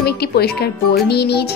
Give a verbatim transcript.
আমি একটি পরিষ্কার বোল নিয়ে নিয়েছি।